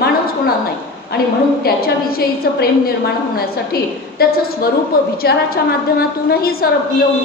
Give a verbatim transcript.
निर्माणच होणार नाही आणि म्हणून त्याच्याविषयीचं प्रेम निर्माण होण्यासाठी त्याचं स्वरूप विचाराच्या माध्यमातूनही सर्व